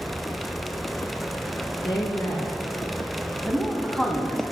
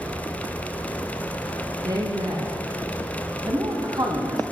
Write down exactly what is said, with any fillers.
Then, uh, the more common